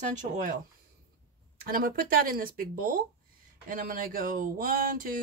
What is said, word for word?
essential oil. And I'm going to put that in this big bowl. And I'm going to go one, two,